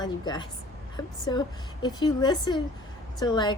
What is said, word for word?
You guys, I'm so, if you listen to like